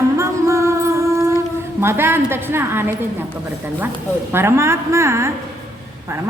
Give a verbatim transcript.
ಅಮ್ಮಮ್ಮ ಮದ ಅಂದ ತಕ್ಷಣ ಆನೆದೇ ಜ್ಞಾಪಕ ಬರುತ್ತಲ್ವಾ. ಪರಮಾತ್ಮ ಪರಮ